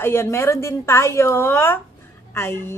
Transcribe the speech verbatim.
Ayan, meron din tayo. Ay